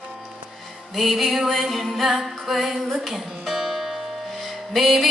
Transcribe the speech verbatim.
Maybe when you're not quite looking, maybe